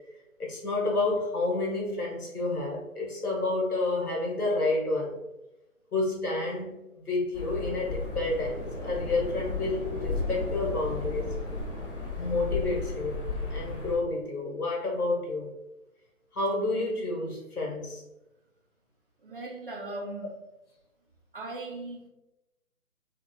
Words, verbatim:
It's not about how many friends you have, it's about uh, having the right one who stand with you in a difficult times. A real friend will respect your boundaries, motivates you, and grow with you. What about you? How do you choose friends? Well, um, I